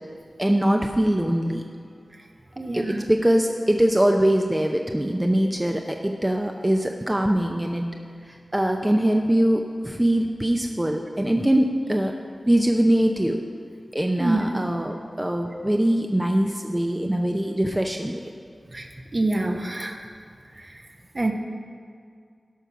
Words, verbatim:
and not feel lonely. Yeah. It's because it is always there with me. The nature, uh, it uh, is calming, and it uh, can help you feel peaceful, and it can uh, rejuvenate you in a, Yeah. a, a very nice way, in a very refreshing way. Yeah. And